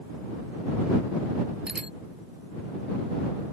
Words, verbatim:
(no speech)